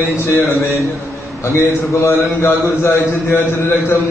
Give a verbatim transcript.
ചെയ്യണമേ. അങ്ങേ തൃക്കുമാരൻ ഗാൽഗുൽസായ ചിന്തിയാച്ചന്റെ രക്തം